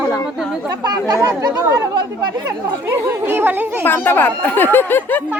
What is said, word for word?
কি বলে পান্তা ভাত